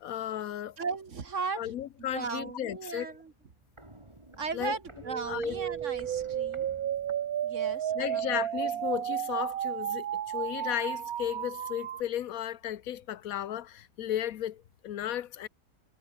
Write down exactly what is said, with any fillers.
Uh, I've had Almost can't give the brownie exact and I've like had brownie and I ice cream. Yes, like and Japanese mochi, soft chewy, chewy rice cake with sweet filling, or Turkish baklava layered with nuts.